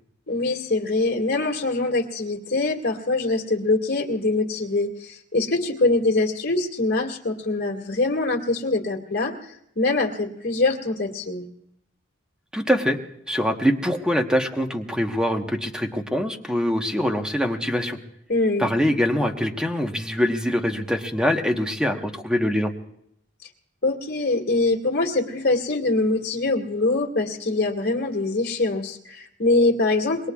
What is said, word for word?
Oui, c'est vrai. Même en changeant d'activité, parfois je reste bloquée ou démotivée. Est-ce que tu connais des astuces qui marchent quand on a vraiment l'impression d'être à plat, même après plusieurs tentatives? Tout à fait. Se rappeler pourquoi la tâche compte ou prévoir une petite récompense peut aussi relancer la motivation. Hmm. Parler également à quelqu'un ou visualiser le résultat final aide aussi à retrouver le l'élan. Ok, et pour moi, c'est plus facile de me motiver au boulot parce qu'il y a vraiment des échéances. Mais par exemple,